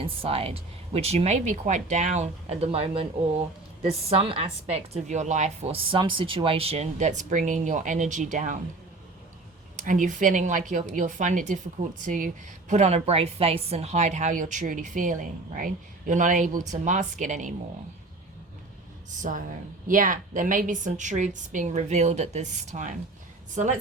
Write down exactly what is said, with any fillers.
inside, which you may be quite down at the moment, or there's some aspect of your life or some situation that's bringing your energy down, and you're feeling like you're, you'll find it difficult to put on a brave face and hide how you're truly feeling, right? You're not able to mask it anymore. So yeah, there may be some truths being revealed at this time. So let's